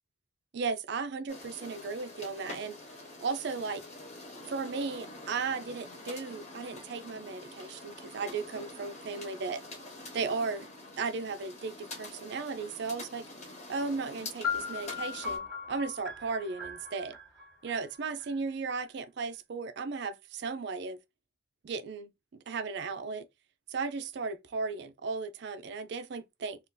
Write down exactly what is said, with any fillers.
Yes, I a hundred percent agree with you on that, and also, like, for me, I didn't do I didn't take my medication 'cause I do come from a family that they are I do have an addictive personality, so I was like, "Oh, I'm not gonna take this medication, I'm gonna start partying instead." You know, it's my senior year, I can't play a sport, Imma have some way of getting having an outlet, so I just started partying all the time, and I definitely think